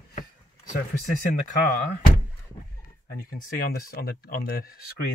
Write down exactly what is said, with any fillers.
So if we sit in the car, and you can see on this on the on the screen